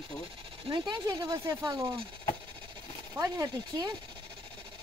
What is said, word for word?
Não entendi o que você falou. Pode repetir?